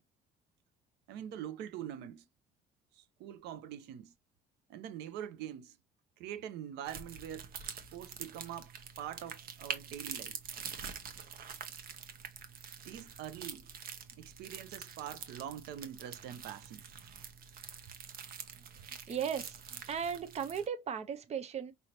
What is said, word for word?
I mean, the local tournaments, school competitions, and the neighborhood games create an environment where sports become a part of our daily life. These early experiences spark long term interest and passion. Yes, and community participation